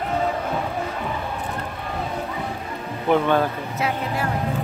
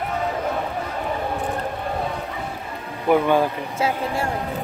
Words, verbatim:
Por nada que.